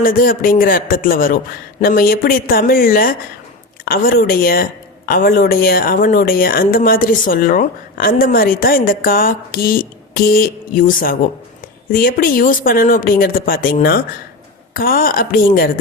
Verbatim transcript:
அப்படிங்கிற அர்த்தத்தில் வரும். நம்ம எப்படி தமிழில் அவருடைய, அவளுடைய, அவனுடைய அந்த மாதிரி சொல்கிறோம், அந்த மாதிரி தான் இந்த கா, கி, கே யூஸ் ஆகும். இது எப்படி யூஸ் பண்ணணும் அப்படிங்கிறது பார்த்தீங்கன்னா, கா அப்படிங்கிறது